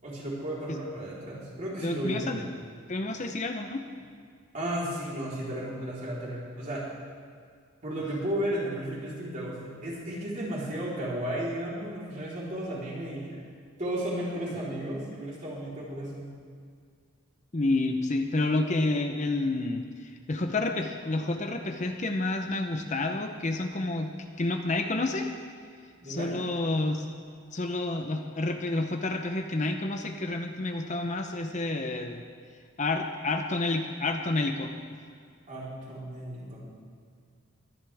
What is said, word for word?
O si lo puedo poner Es- por detrás. Creo que sí lo me ibas a, vi. me ibas a decir algo, ¿no? Ah, sí, no, sí, te recomiendo la saga también. O sea, por lo que puedo ver en el perfil de Steve Jobs, es, es que es demasiado kawaii, digamos. Al final son todos anime y todos son mejores amigos. Igual está bonito por eso. Mi, sí, pero lo que el, el J R P G, los J R P Gs que más me han gustado, que son como que, que no, nadie conoce, son ¿Ya? los, son los, los, R P los J R P G que nadie conoce, que realmente me gustaba más, es el Art, Artonélico. Artonélico. Artonélico.